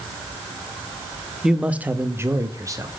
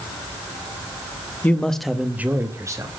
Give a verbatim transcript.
You must have enjoyed yourself.